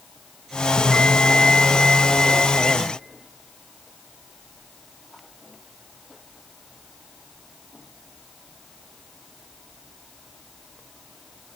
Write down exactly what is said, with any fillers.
(no speech)